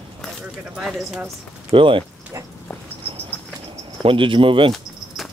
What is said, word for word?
We're gonna buy this house. Really? Yeah. When did you move in?